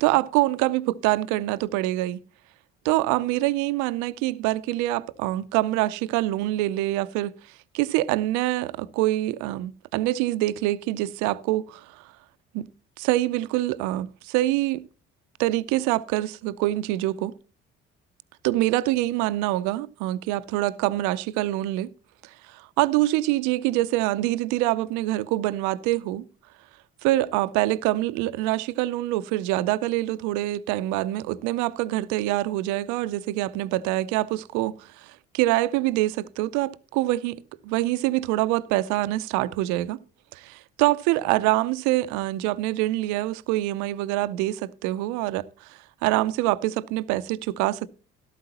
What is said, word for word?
तो आपको उनका भी भुगतान करना तो पड़ेगा ही। तो अ, मेरा यही मानना है कि एक बार के लिए आप अ, कम राशि का लोन ले लें या फिर किसी अन्य अ, कोई अ, अन्य चीज़ देख लें कि जिससे आपको सही बिल्कुल अ, सही तरीके से आप कर सको इन चीज़ों को। तो मेरा तो यही मानना होगा अ, कि आप थोड़ा कम राशि का लोन लें। और दूसरी चीज़ ये कि जैसे हाँ, धीरे-धीरे आप अपने घर को बनवाते हो, फिर अ, पहले कम ल राशि का लोन लो, फिर ज़्यादा का ले लो थोड़े टाइम बाद में, उतने में आपका घर तैयार हो जाएगा और जैसे कि आपने बताया कि आप उसको किराए पे भी दे सकते हो, तो आपको वहीं वहीं से भी थोड़ा बहुत पैसा आना स्टार्ट हो जाएगा। तो आप फिर आराम से अ, जो आपने ऋण लिया है उसको ईएमआई वगैरह आप दे सकते हो और आराम से वापस अपने पैसे चुका सक